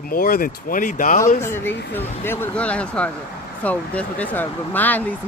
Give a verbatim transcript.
More than twenty dollars? No, they, they were the girl at his charger. So that's what they started. But mine needs